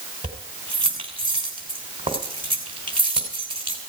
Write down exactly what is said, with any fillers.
(no speech)